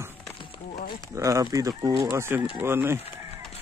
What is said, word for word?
Grabe, dako kasi ano eh.